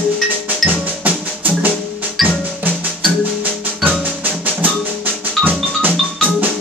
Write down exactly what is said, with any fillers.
(no speech)